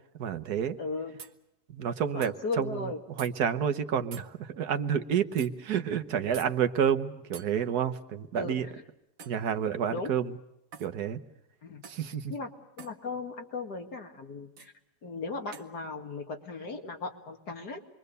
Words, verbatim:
Căn bản là thế. Ừ. Nói chung Bảo là xương trông thôi. hoành tráng thôi chứ còn ăn được ít thì chẳng nhẽ là ăn với cơm, kiểu thế, đúng không? Đã Ừ. đi nhà hàng rồi lại còn ăn Đúng. cơm, kiểu thế. À, nhưng mà nhưng mà cơm ăn cơm với cả ừm, nếu mà bạn vào mấy quán Thái ấy, mà gọi có cá ấy,